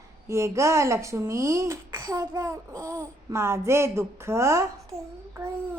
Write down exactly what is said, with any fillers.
ये ग लक्ष्मी माझे दुःख